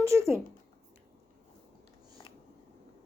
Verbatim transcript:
Üçüncü gün.